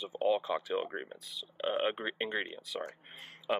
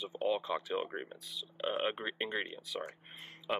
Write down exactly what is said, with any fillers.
of all cocktail agreements, uh, agree ingredients. Sorry, um,